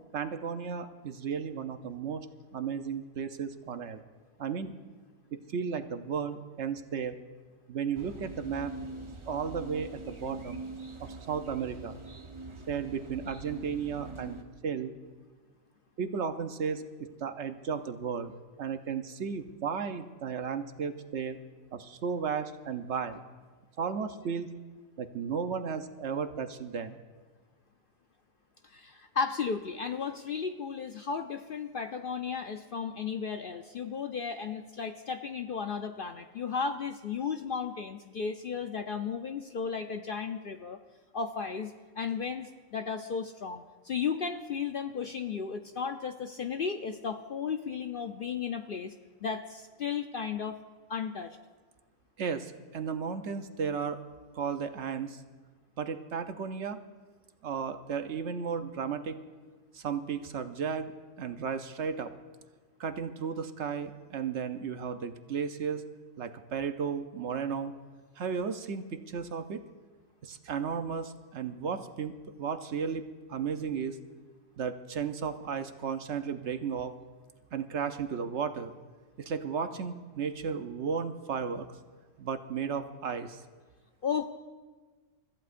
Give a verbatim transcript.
Patagonia is really one of the most amazing places on earth. I mean, it feels like the world ends there when you look at the map. It's all the way at the bottom of South America, shared between Argentina and Chile. People often say it's the edge of the world, and I can see why the landscapes there are so vast and wild. It almost feels like no one has ever touched them. Absolutely. And what's really cool is how different Patagonia is from anywhere else. You go there and it's like stepping into another planet. You have these huge mountains, glaciers that are moving slow like a giant river of ice, and winds that are so strong. So you can feel them pushing you. It's not just the scenery, it's the whole feeling of being in a place that's still kind of untouched. Yes, and the mountains there are called the Andes, but in Patagonia, uh, they are even more dramatic. Some peaks are jagged and rise straight up, cutting through the sky, and then you have the glaciers like Perito Moreno. Have you ever seen pictures of it? It's enormous, and what's, been- what's really amazing is that chunks of ice constantly breaking off and crash into the water. It's like watching nature own fireworks, but made of ice. Oh,